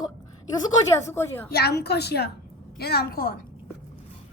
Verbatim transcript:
어, 이거 수컷이야 수컷이야. 얘 암컷이야. 얘는 암컷.